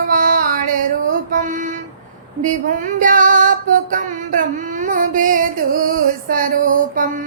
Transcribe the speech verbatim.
रूपं विभुं व्यापकं ब्रह्मवेद स्वरूपम्।